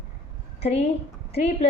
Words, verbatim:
three, three plus